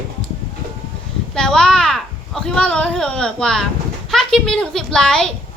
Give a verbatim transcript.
แต่ว่าเราคิดว่ารสเธออร่อยกว่าถ้าคลิปมีถึงสิบไลค์